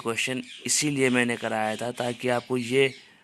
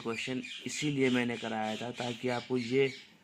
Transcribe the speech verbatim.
question इसीलिए मैंने कराया था ताकि आपको ये